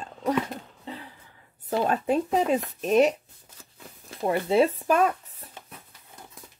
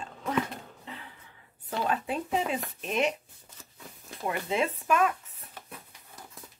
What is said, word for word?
So I think that is it for this box.